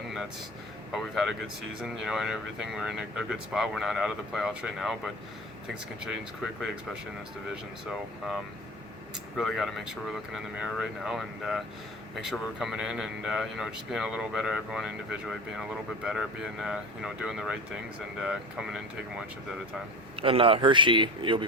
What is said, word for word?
And that's why we've had a good season, you know, and everything. We're in a, a good spot. We're not out of the playoffs right now, but things can change quickly, especially in this division. So um, really got to make sure we're looking in the mirror right now and uh, make sure we're coming in and uh, you know, just being a little better, everyone individually being a little bit better, being uh, you know, doing the right things and uh, coming in, taking one shift at a time. And uh, Hershey, you'll be